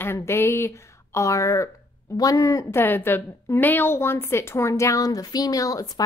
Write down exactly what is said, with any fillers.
and they are, one, the, the male wants it torn down, the female, it's